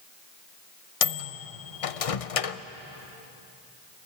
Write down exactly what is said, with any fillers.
(no speech)